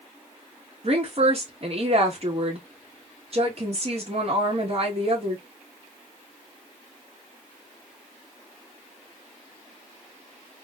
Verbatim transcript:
Drink first and eat afterward. Judkin seized one arm and I the other.